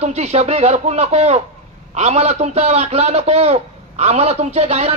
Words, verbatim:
तुमची शबरी घरकुल नको, आम्हाला तुमचा वाकला नको, आम्हाला तुमचे गायरा